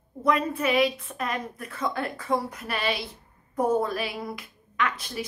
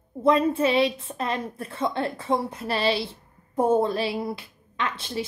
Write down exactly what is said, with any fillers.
When did um, the co uh, company Bowling actually